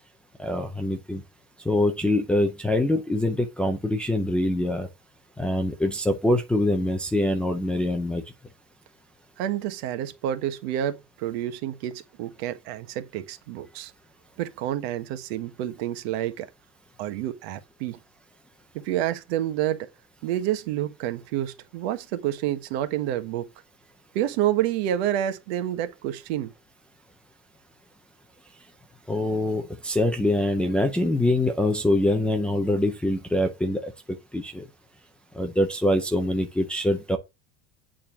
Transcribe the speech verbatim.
uh, anything. So chil- uh, childhood isn't a competition reel, yeah, and it's supposed to be the messy and ordinary and magical. And the saddest part is we are producing kids who can answer textbooks but can't answer simple things like, are you happy? If you ask them that, they just look confused. What's the question? It's not in the book. Because nobody ever asked them that question. Oh, exactly. And imagine being uh, so young and already feel trapped in the expectation. Uh, that's why so many kids shut down